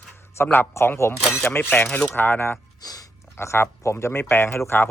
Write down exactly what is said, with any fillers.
สำหรับของผมผมจะไม่แปลงให้ลูกค้านะครับผมจะไม่แปลงให้ลูกค้า